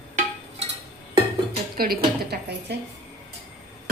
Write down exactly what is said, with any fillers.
त्यात कढीपत्ता टाकायचा आहे.